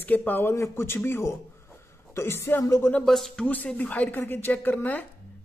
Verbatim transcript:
के पावर में कुछ भी हो, तो इससे हम लोगों ने बस टू से डिवाइड करके चेक करना है